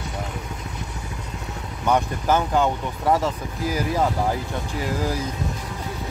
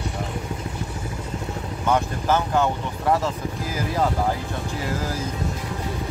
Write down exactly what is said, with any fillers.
Mă așteptam ca autostrada să fie rea, dar aici ce îi